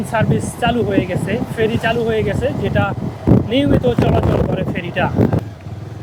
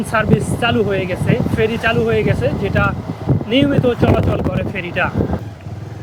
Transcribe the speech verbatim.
Service চালু হয়ে গেছে, ফেরি চালু হয়ে গেছে, যেটা নিয়মিত চলাচল করে ফেরিটা।